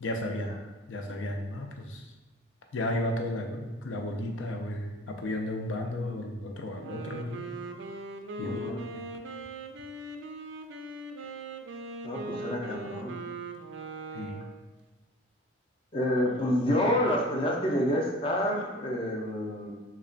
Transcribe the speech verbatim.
ya sabía, ya sabían, ¿no? Pues ya iba toda la, la bolita, güey, apoyando a un bando, el otro al otro. Y yo, no, pues era cabrón. Sí. Eh, pues yo, las peleas que llegué a estar, eh,